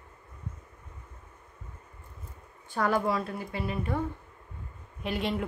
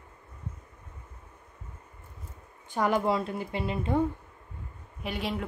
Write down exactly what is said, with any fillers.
చాలా బాగుంటుంది pendant, elegant look